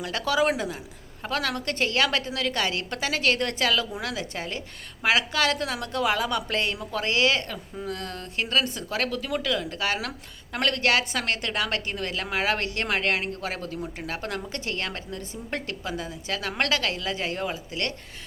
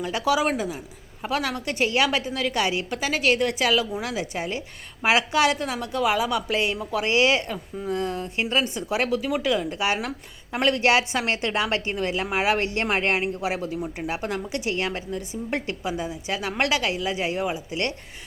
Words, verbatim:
ഞങ്ങളുടെ കുറവുണ്ടെന്നാണ്. അപ്പോൾ നമുക്ക് ചെയ്യാൻ പറ്റുന്ന ഒരു കാര്യം ഇപ്പം തന്നെ ചെയ്തു വെച്ചാലുള്ള ഗുണം എന്ന് വെച്ചാൽ മഴക്കാലത്ത് നമുക്ക് വളം അപ്ലൈ ചെയ്യുമ്പോൾ കുറേ ഹിൻഡ്രൻസ് കുറേ ബുദ്ധിമുട്ടുകളുണ്ട്. കാരണം നമ്മൾ വിചാരിച്ച സമയത്ത് ഇടാൻ പറ്റിയെന്ന് വരില്ല, മഴ വലിയ മഴയാണെങ്കിൽ കുറേ ബുദ്ധിമുട്ടുണ്ട്. അപ്പോൾ നമുക്ക് ചെയ്യാൻ പറ്റുന്ന ഒരു സിമ്പിൾ ടിപ്പ് എന്താണെന്ന് വെച്ചാൽ നമ്മളുടെ കയ്യിലുള്ള ജൈവ വളത്തിൽ